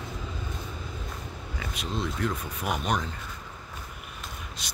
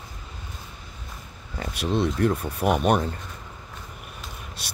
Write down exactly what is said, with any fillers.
Absolutely beautiful fall morning.